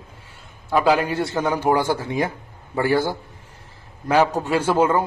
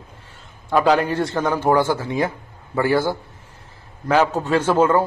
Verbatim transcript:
आप डालेंगे जी इसके अंदर हम थोड़ा सा धनिया बढ़िया सा। मैं आपको फिर से बोल रहा हूँ